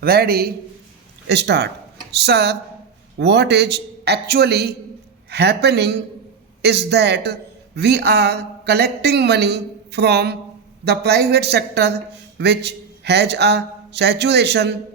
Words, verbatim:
Ready? Start. Sir, what is actually happening is that we are collecting money from the private sector which has a saturation